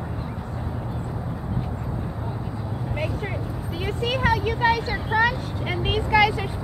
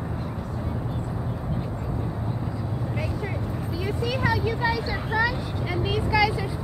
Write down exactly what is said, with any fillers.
Make sure, do you see how you guys are crunched and these guys are